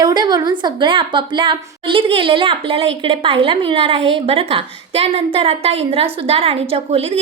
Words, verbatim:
एवढे बोलून सगळे आपापल्या खोलीत गेलेले आपल्याला इकडे पाहायला मिळणार आहे बरं का. त्यानंतर आता इंद्रा सुद्धा राणीच्या खोलीत